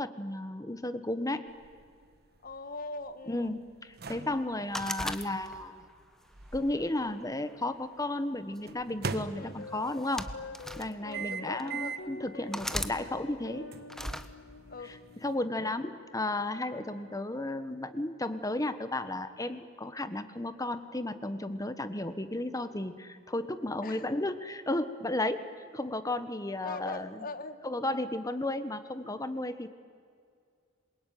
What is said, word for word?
thuật uh, u xơ tử cung đấy. Oh. Ừ. Thế xong rồi uh, là cứ nghĩ là sẽ khó có con, bởi vì người ta bình thường người ta còn khó đúng không? Lần này mình đã thực hiện một cuộc đại phẫu như thế. Ừ. Xong buồn cười lắm, à, hai vợ chồng tớ vẫn, chồng tớ nhà tớ bảo là em có khả năng không có con, thế mà chồng chồng tớ chẳng hiểu vì cái lý do gì thôi thúc mà ông ấy vẫn ừ, vẫn lấy. Không có con thì uh, không có con thì tìm con nuôi, mà không có con nuôi thì